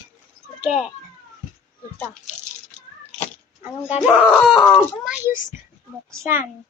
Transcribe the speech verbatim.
Oke. Ito. Anong gagawin? Umayos ka. Buksan.